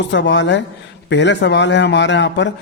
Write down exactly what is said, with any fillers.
सवाल है। पहला सवाल है हमारे यहाँ पर